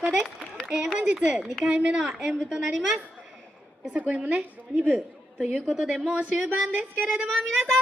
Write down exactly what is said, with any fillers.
ここです。えー、本日にかいめの演舞となります。よさこいもね、に部ということでもう終盤ですけれども、皆さん